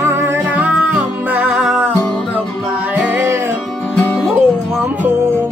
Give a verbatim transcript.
I'm out of my head. Oh, I'm home.